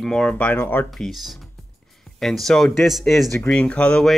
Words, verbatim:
more vinyl art piece. And so this is the green colorway.